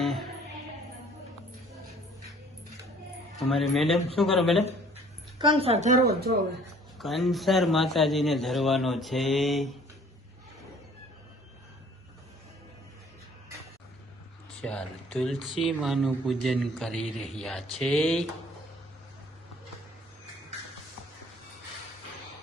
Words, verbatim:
તમારે મેડમ શું કરો મેડમ? કંસાર ધરવો જો કંસાર માતાજીને ધરવાનો છે. ચાલ તુલસી માનું પૂજન કરી રહ્યા છે.